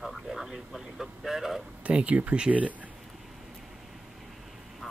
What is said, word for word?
Okay, let me, let me look that up. Thank you, appreciate it.